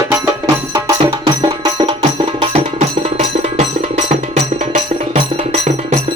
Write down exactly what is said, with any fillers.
(no speech)